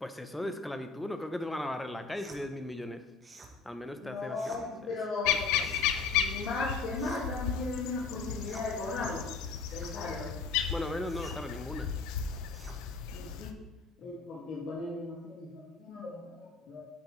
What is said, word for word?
Pues eso de esclavitud, no creo que te van a barrer la calle si tienes mil millones. Al menos te no, hacen así. Pero más que más también tienes una posibilidad de cobrarlo. Bueno, menos no, claro, ninguna. Sí, porque ponen